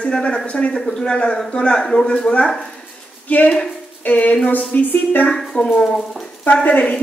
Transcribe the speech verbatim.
de la persona intercultural, la doctora Lourdes Bodar, quien eh, nos visita como parte del